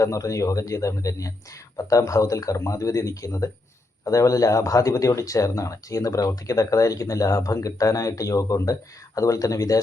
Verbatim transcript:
എന്ന് പറഞ്ഞ യോഗം ചെയ്താണ് കന്യ. പത്താം ഭാവത്തിൽ കർമാധിപതി നിൽക്കുന്നത്, അതേപോലെ ലാഭാധിപതിയോട് ചേർന്നാണ് ചെയ്യുന്ന പ്രവൃത്തിക്ക് തക്കതായിരിക്കുന്ന ലാഭം കിട്ടാനായിട്ട് യോഗമുണ്ട്. അതുപോലെ തന്നെ വിദേശ